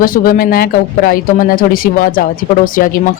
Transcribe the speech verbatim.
सुबह सुबह मैं नया कप पर आई तो मैंने थोड़ी सी आवाज़ आ थी पड़ोसिया की, मैं